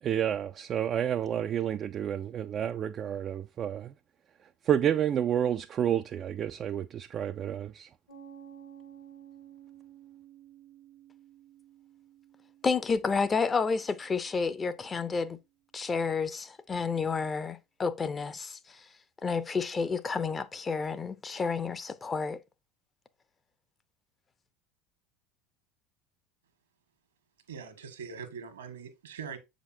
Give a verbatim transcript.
Yeah, so I have a lot of healing to do in, in that regard of uh, forgiving the world's cruelty, I guess I would describe it as. Thank you, Greg. I always appreciate your candid shares and your openness. And I appreciate you coming up here and sharing your support. Yeah, Jesse, I hope you don't mind me sharing